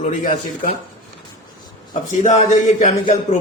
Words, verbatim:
Chloric acid का। अब सीधा आ जाइए केमिकल